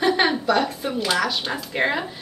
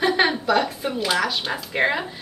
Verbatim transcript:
Buxom Lash Mascara.